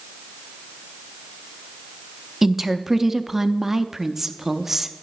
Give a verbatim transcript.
interpreted upon my principles,